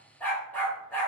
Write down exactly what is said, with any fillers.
(no speech)